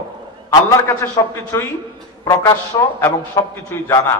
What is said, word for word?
আল্লাহর কাছে সবকিছুই প্রকাশ্য এবং সবকিছুই জানা।